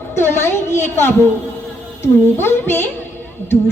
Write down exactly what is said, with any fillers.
তোমায় গিয়ে পাবো, তুমি বলবে